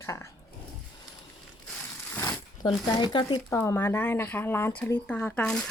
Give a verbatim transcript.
ค่ะสนใจก็ติดต่อมาได้นะคะร้านชลิตาการ